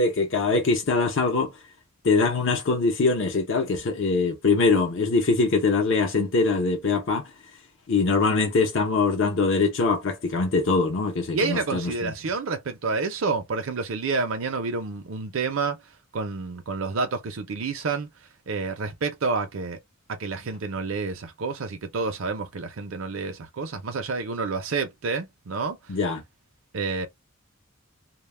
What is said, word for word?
que cada vez que instalas algo te dan unas condiciones y tal, que es, eh, primero es difícil que te las leas enteras de pe a pa y normalmente estamos dando derecho a prácticamente todo, ¿no? A que se ¿Y hay una consideración respecto a eso? Por ejemplo, si el día de mañana hubiera un, un tema con, con los datos que se utilizan eh, respecto a que, a que la gente no lee esas cosas y que todos sabemos que la gente no lee esas cosas, más allá de que uno lo acepte, ¿no? Ya. Eh,